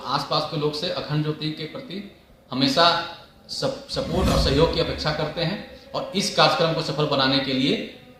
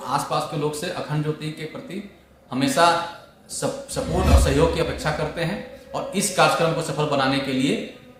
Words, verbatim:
आसपास के लोग से अखंड ज्योति के प्रति हमेशा सपोर्ट और सहयोग की अपेक्षा करते हैं और इस कार्यक्रम को सफल बनाने के लिए